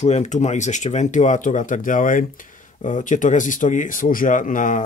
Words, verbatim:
čujem, tu má ísť ešte ventilátor a tak ďalej. Tieto rezistory slúžia na